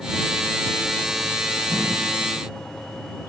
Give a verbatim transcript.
(no speech)